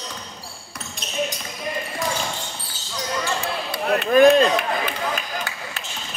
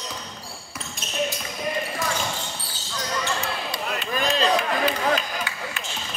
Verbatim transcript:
Hey!